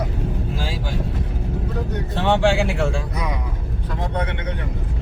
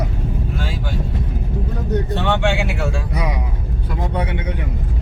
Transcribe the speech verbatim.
ਨਹੀਂ ਭਾਈ ਸਮਾਂ ਪੈ ਕੇ ਨਿਕਲਦਾ। ਹਾਂ ਸਮਾਂ ਪੈ ਕੇ ਨਿਕਲ ਜਾਂਦਾ।